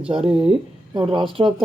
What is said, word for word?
జారీ అయ్యి రాష్ట్ర